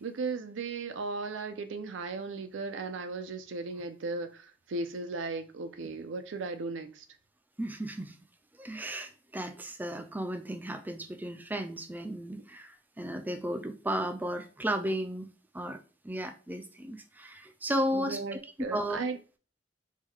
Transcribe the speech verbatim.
because they all are getting high on liquor, and I was just staring at their faces like, okay, what should I do next? That's a common thing happens between friends when you know they go to pub or clubbing or yeah these things. So But speaking uh, of I